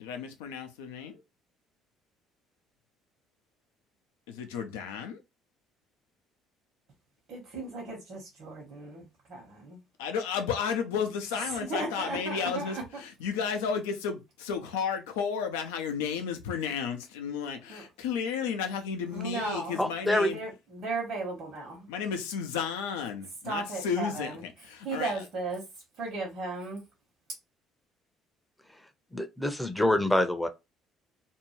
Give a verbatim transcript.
Did I mispronounce the name? Is it Jordan? It seems like it's just Jordan, Kevin. I don't. I, I was the silence. I thought maybe I was. Mis- you guys always get so so hardcore about how your name is pronounced, and like clearly you're not talking to me because no. oh, my name. They're, they're available now. My name is Suzanne, Stop not it, Susan. Kevin. Okay. He All does right. this. Forgive him. Th- this is Jordan, by the way.